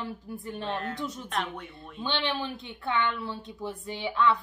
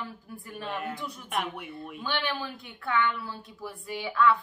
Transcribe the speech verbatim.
m'dil nan, m'toujou di. Moi même moun ki calme, moun ki posé,